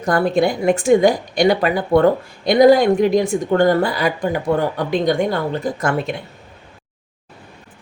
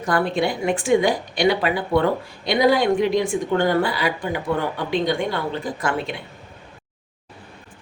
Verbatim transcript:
காமிக்கிறேன். நெக்ஸ்ட்டு இதை என்ன பண்ண போகிறோம், என்னெல்லாம் இன்க்ரீடியன்ட்ஸ் இது கூட நம்ம ஆட் பண்ண போகிறோம் அப்படிங்கிறதையும் நான் உங்களுக்கு காமிக்கிறேன்.